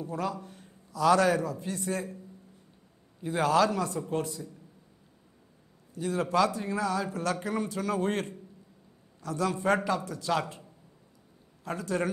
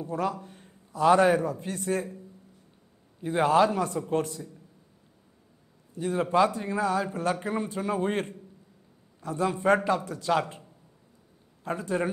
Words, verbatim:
போகிறோம். ஆறாயிரம் ரூபா ஃபீஸு. இது ஆறு மாத கோர்ஸு. இதில் பார்த்தீங்கன்னா இப்போ லக்கணம் சொன்ன உயிர், அதுதான் ஃபேட் ஆஃப் த சார்ட். அடுத்து ரெண்டு